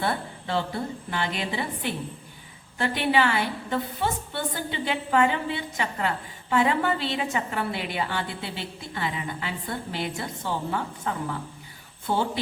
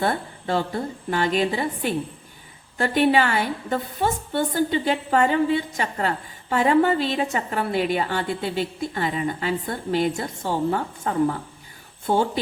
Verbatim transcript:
Sir Doctor Nagendra Singh. thirty-nine. The first person to get Paramveer Chakra. Param Vir ചക്രം നേടിയ ആദ്യത്തെ വ്യക്തി ആരാണ്? Answer major Somnath Sharma. Forty